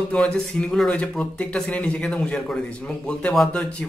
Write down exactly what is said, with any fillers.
তোমার যে সিনগুলো রয়েছে প্রত্যেকটা সিনে নিজেকে একদম উজাড় করে দিয়েছেন এবং বলতে বাধ্য হচ্ছি